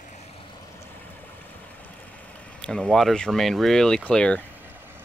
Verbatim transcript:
And the waters remain really clear.